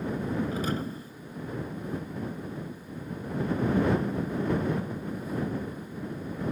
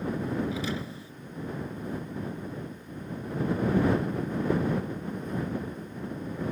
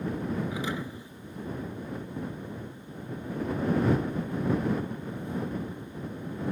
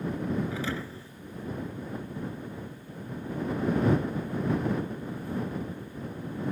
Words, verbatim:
(no speech)